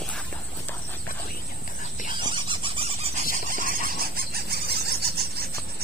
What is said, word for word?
样的舞蹈的表演。